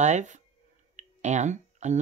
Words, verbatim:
five and another